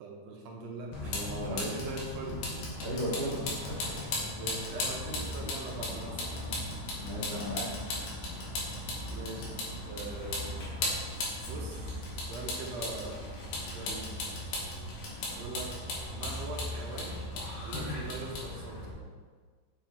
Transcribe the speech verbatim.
طب الحمد لله. والله زي الفل. ايوه كده. احنا كنا شغالين مع بعض. ماشي انا معاك. ماشي. آه، بص سؤال كده زي يقول لك ما هو الحيوان الذي لا يفقد صوته؟